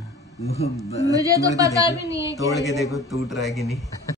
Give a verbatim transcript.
मुझे तो पता भी नहीं है। तोड़ के देखो टूट रहा है कि नहीं।